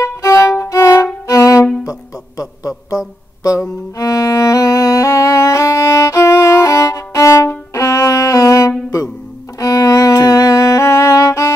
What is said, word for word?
Bum, bum, bum, bum, bum, bum. Boom.